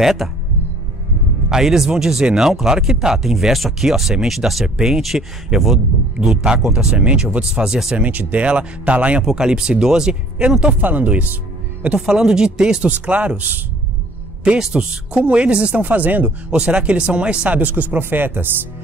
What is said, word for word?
É, tá. Aí eles vão dizer, não, claro que tá, tem verso aqui, ó, semente da serpente, eu vou lutar contra a semente, eu vou desfazer a semente dela, tá lá em Apocalipse doze. Eu não estou falando isso, eu estou falando de textos claros, textos como eles estão fazendo, ou será que eles são mais sábios que os profetas?